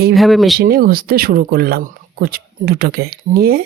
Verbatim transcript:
এইভাবে মেশিনে ঘষতে শুরু করলাম কুচ দুটোকে নিয়ে